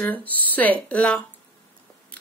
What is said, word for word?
十岁了。